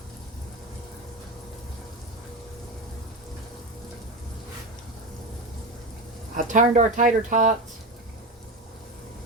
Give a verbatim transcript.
I turned our tater tots